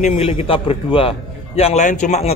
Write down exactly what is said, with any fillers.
Ini milik kita berdua, yang lain cuma nge